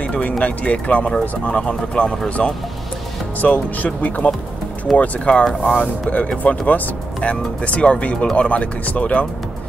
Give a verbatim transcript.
doing ninety-eight kilometers on a one hundred kilometer zone. So should we come up towards the car on uh, in front of us, um, the C R V will automatically slow down.